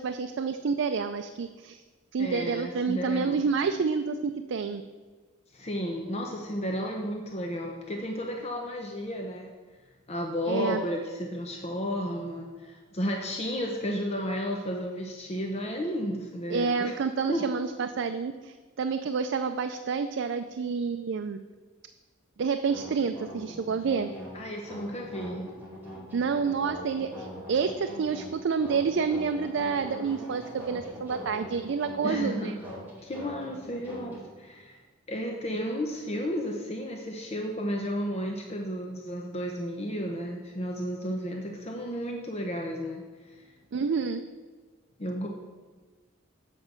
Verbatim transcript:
bastante também Cinderela. Acho que Cinderela, é, pra mim, também é um dos mais lindos, assim, que tem. Sim, nossa, Cinderela é muito legal, porque tem toda aquela magia, né? A abóbora É, que se transforma, os ratinhos que ajudam ela a fazer o vestido. É lindo, Cinderela. é, cantando, chamando os passarinhos. Também que eu gostava bastante era de hum, De Repente trinta, você já chegou a ver? Ah, esse eu nunca vi. Não, nossa, ele, esse assim, eu escuto o nome dele e já me lembro da, da minha infância que eu vi na Sessão da Tarde. Ele e Lagoa Azul, né? Que massa, que massa. É, tem uns filmes assim, nesse estilo comédia romântica dos anos dois mil, né? Final dos anos noventa, que são muito legais, né? Uhum. Eu, go-